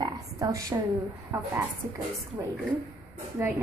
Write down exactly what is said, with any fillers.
fast. I'll show you how fast it goes later. Right now